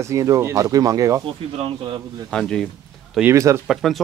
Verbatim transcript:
ऐसी हैं जो हर कोई मांगेगा। Coffee brown colour. हाँ जी, तो ये भी सर पचपन सौ